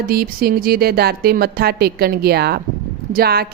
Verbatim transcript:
ਦੀਪ ਸਿੰਘ ਜੀ ਦੇ ਦਰ ਤੇ ਮੱਥਾ ਟੇਕਣ ਗਿਆ। ਜਾ